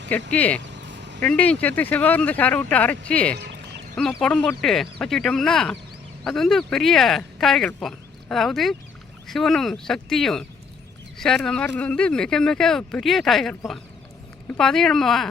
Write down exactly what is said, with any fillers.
கட்டி ரெண்டையும் சேர்த்து சிவந்த சாரை விட்டு அரைச்சி நம்ம புடம் போட்டு வச்சுக்கிட்டோம்னா அது வந்து பெரிய காயகல்பம். அதாவது சிவனும் சக்தியும் சேர்ந்த மாதிரி வந்து மிக மிக பெரிய காயகல்பம். இப்போ அதையும் நம்ம